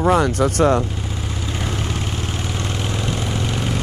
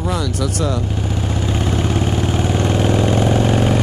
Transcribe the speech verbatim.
runs. Let's uh